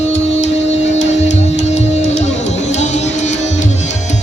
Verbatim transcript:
(no speech)